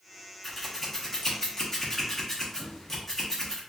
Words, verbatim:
(no speech)